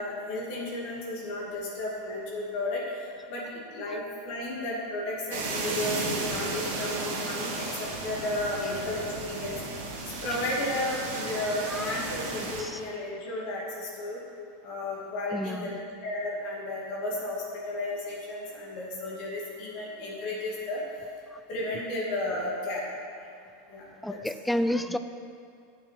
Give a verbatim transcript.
Uh, health insurance is not just a financial product, but a lifeline that protects an individuals and families from unexpected uh, medical experience. It's provided a uh, financial security and ensure the access to uh, quality Yeah. health care and uh, covers hospitalizations and uh, surgeries, even encourages the preventive uh, care. Yeah, that's Okay. it. Can we stop?